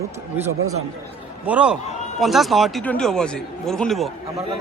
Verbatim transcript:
পঞ্চাছ নহয় T twenty হ'ব আজি বৰষুণ দিব আমাৰ